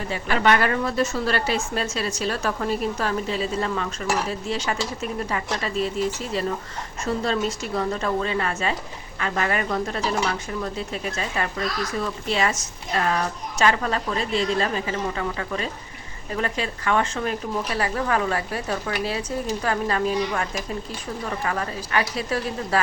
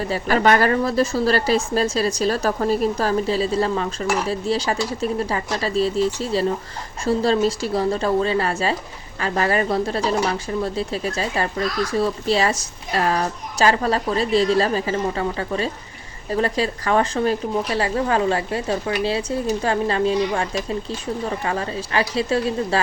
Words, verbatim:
দেখলাম। আর বাগারের মধ্যে সুন্দর একটা স্মেল ছেড়েছিল, তখনই কিন্তু আমি ঢেলে দিলাম মাংসের মধ্যে, দিয়ে সাথে সাথে কিন্তু ঢাকনাটা দিয়ে দিয়েছি যেন সুন্দর মিষ্টি গন্ধটা উড়ে না যায় আর বাগারের গন্ধটা যেন মাংসের মধ্যেই থেকে যায়। তারপরে কিছু পেঁয়াজ চার ফালা করে দিয়ে দিলাম এখানে মোটা মোটা করে, এগুলো খেয়ে খাওয়ার সময় একটু মুখে লাগবে, ভালো লাগবে। তারপরে নেড়েছি কিন্তু আমি নামিয়ে নিব। আর দেখেন কি সুন্দর কালার, আর খেতেও কিন্তু